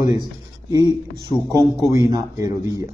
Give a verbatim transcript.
y su concubina Herodías.